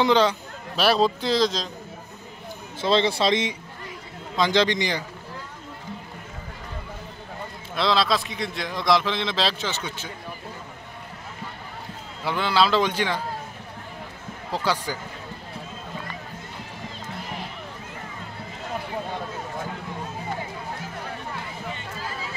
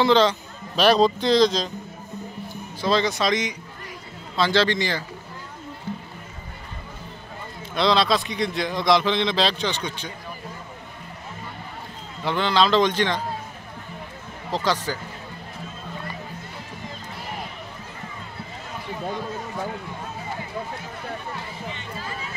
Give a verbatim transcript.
বন্ধুরা ব্যাগ ভর্তি হয়ে গেছে সবাইকে শাড়ি পাঞ্জাবি নিয়ে। এখন আকাশ কি কিনছে, ও গার্লফ্রেন্ডের জন্য ব্যাগ চয়েস করছে। গার্লফ্রেন্ডের নামটা বলছি না প্রকাশ্যে।